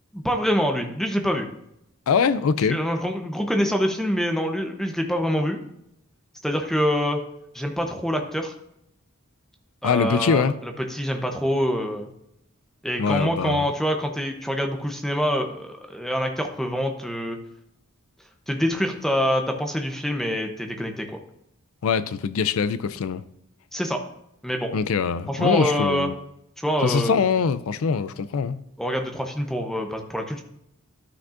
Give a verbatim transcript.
Pas vraiment, lui. Lui, je l'ai pas vu. Ah ouais? Ok. Je suis un gros, gros connaisseur de films, mais non, lui, lui je l'ai pas vraiment vu. C'est-à-dire que euh, j'aime pas trop l'acteur. Ah, le petit, Euh, ouais. le petit, j'aime pas trop. euh, Et quand Ouais, moi, bah. quand tu vois, quand t'es- tu regardes beaucoup le cinéma, euh, un acteur peut vraiment te, te détruire ta, ta pensée du film et t'es déconnecté, quoi. Ouais, t'as un peu de gâcher la vie, quoi, finalement. C'est ça. Mais bon, Ok, ouais. franchement, Non, je euh, peux. tu vois, Ça se sent, euh, hein, franchement, je comprends, hein. on regarde deux, trois films pour, euh, pas- pour la culture.